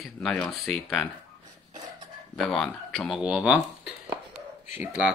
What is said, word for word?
nagyon szépen be van csomagolva, és itt lát